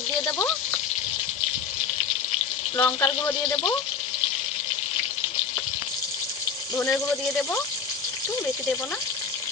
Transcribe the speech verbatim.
দিয়ে দেব, লঙ্কার গুঁড়ো দিয়ে দেব, ধনের গুঁড়ো দিয়ে দেব, একটু বেশি দেব না।